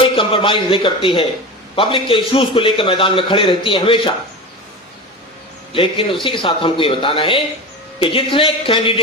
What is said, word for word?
कोई कंप्रोमाइज नहीं करती है, पब्लिक के इश्यूज को लेकर मैदान में खड़े रहती है हमेशा। लेकिन उसी के साथ हमको ये बताना है कि जितने कैंडिडेट